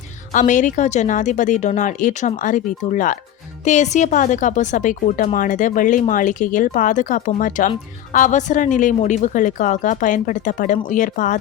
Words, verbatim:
அமெரிக்க ஜனாதிபதி Donald Trump அறிவித்துள்ளார். தேசிய பாதுகாப்பு சபை கூட்டமானது வெள்ளை மாளிகையில் பாதுகாப்பு மற்றும் அவசர நிலை முடிவுகளுக்காக பயன்படுத்தப்படும் உயர்